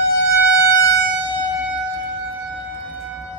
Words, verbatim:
(no speech)